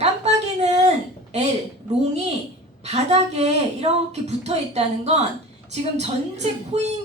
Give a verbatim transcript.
깜빡이는 L, 롱이 바닥에 이렇게 붙어 있다는 건 지금 전체 코인